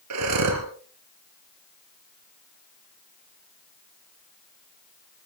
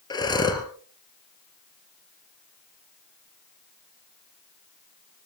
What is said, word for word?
(no speech)